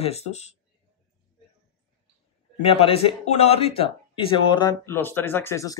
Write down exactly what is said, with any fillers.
estos, me aparece una barrita y se borran los tres accesos que